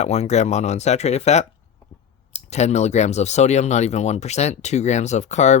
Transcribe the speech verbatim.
at one gram monounsaturated fat, ten milligrams of sodium, not even one percent, two grams of carbs,